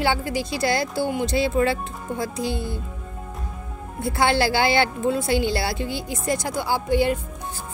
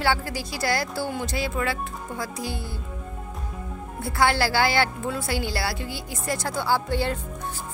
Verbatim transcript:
मिला के देखी जाए तो मुझे ये प्रोडक्ट बहुत ही बेकार लगा या बोलूँ सही नहीं लगा, क्योंकि इससे अच्छा तो आप एयर